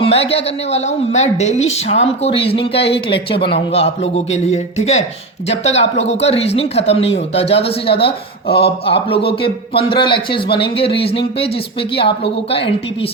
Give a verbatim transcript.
मैं क्या करने वाला हूं, मैं डेली शाम को रीजनिंग का एक लेक्चर बनाऊंगा आप लोगों के लिए, ठीक है, जब तक आप लोगों का रीजनिंग खत्म नहीं होता। ज़्यादा से ज़्यादा आप लोगों के पंद्रह लेक्चर्स बनेंगे रीजनिंग पे, जिसपे कि आप लोगों का एनटीपीसी